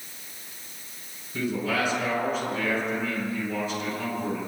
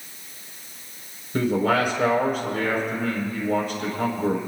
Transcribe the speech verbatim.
Through the last hours of the afternoon he watched it hungrily.